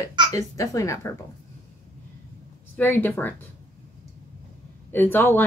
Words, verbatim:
It's definitely not purple. It's very different. It's all